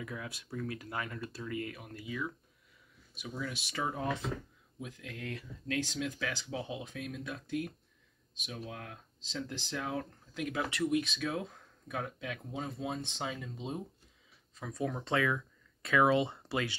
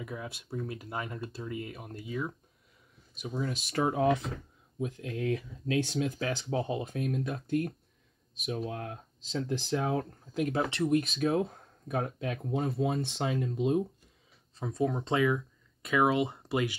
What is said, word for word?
Graphs bring me to nine hundred thirty-eight on the year. So we're going to start off with a Naismith Basketball Hall of Fame inductee. So uh, sent this out, I think about two weeks ago. Got it back one of one, signed in blue, from former player Carol Blaze